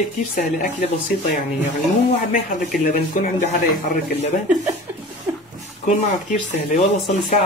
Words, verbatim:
كثير سهلة، أكلة بسيطة يعني يعني مو واحد ما يحرك اللبن، تكون عنده حدا يحرك اللبن تكون معه كثير سهلة. والله صار لي ساعة